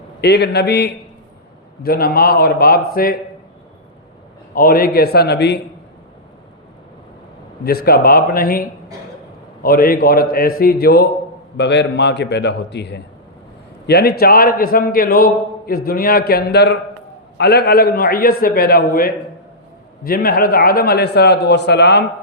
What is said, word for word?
एक नबी जो न माँ और बाप से, और एक ऐसा नबी जिसका बाप नहीं, और एक औरत ऐसी जो बग़ैर माँ के पैदा होती है। यानी चार किस्म के लोग इस दुनिया के अंदर अलग अलग नौइयत से पैदा हुए, जिनमें हज़रत आदम अलैहिस्सलातु वस्सलाम